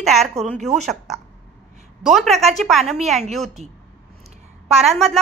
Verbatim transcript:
तयार करून घेऊ शकता। दोन प्रकारची पानं मी आणली होती। पानांमधला